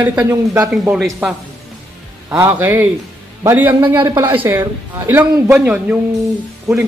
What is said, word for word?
Palitan yung dating ball race pa. Okay. Bali, ang nangyari pala kay sir, uh, ilang buwan yun, yung huling